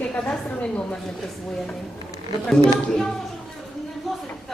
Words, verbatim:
Кадастровий номер не присвоєний.